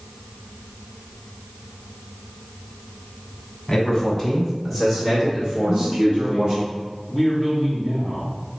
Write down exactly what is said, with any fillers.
April fourteenth, assassinated at Ford's Theater, Washington. We are building now